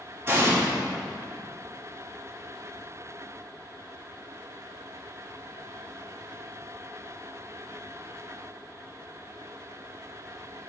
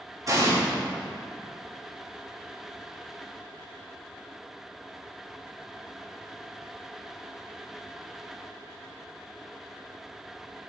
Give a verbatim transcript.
(no speech)